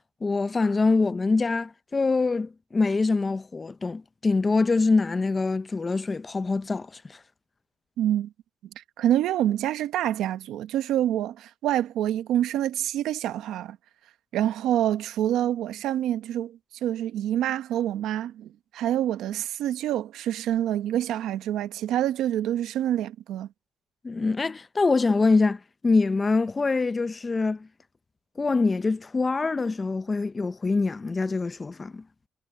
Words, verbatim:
我反正我们家就没什么活动，顶多就是拿那个煮了水泡泡澡什么。嗯，可能因为我们家是大家族，就是我外婆一共生了七个小孩儿，然后除了我上面就是就是姨妈和我妈，还有我的四舅是生了一个小孩之外，其他的舅舅都是生了两个。嗯，哎，那我想问一下，你们会就是过年，就初二的时候会有回娘家这个说法吗？